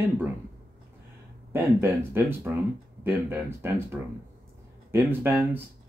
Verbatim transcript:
Bim broom. Ben bends Bim's broom, Bim bends Ben's broom. Bim's bends,